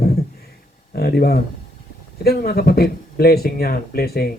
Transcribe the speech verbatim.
uh, di ba? So, ganun mga kapatid, blessing yan, blessing.